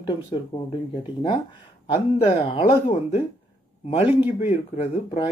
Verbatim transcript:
symptoms இருக்கும் அப்படின்னு கேட்டிங்கன்னா அந்த அழகு வந்து மழுங்கி போய் இருக்கிறது பிராய்